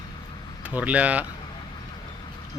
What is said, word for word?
थोरल्या